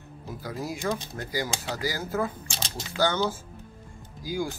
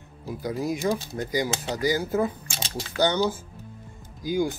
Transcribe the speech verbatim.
un tornillo, metemos adentro, ajustamos y